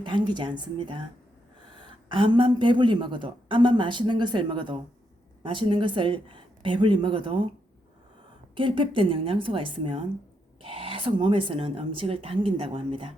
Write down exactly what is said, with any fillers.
당기지 않습니다. 암만 배불리 먹어도, 암만 맛있는 것을 먹어도, 맛있는 것을 배불리 먹어도 결핍된 영양소가 있으면 계속 몸에서는 음식을 당긴다고 합니다.